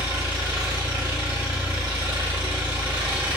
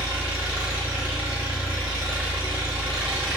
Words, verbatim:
(no speech)